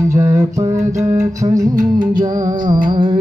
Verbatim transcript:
जय पद खंजारी।